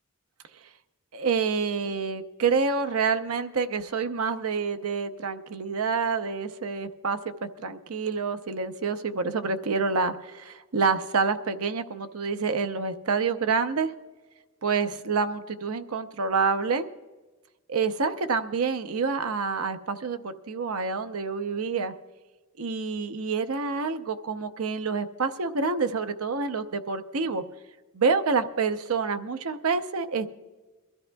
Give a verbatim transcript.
Eh, creo realmente que soy más de de tranquilidad, de ese espacio, pues, tranquilo, silencioso, y por eso prefiero la las salas pequeñas, como tú dices. En los estadios grandes, pues, la multitud es incontrolable. Eh, ¿sabes que también iba a a espacios deportivos allá donde yo vivía? Y y era algo como que en los espacios grandes, sobre todo en los deportivos, veo que las personas muchas veces